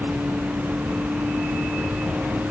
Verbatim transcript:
(no speech)